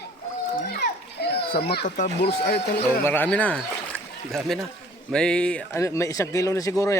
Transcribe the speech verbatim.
Sa matatabos ay talaga. So, marami na. Dami na. May, may isang kilo na siguro yan.